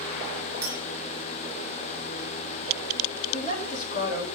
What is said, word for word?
You left this car open.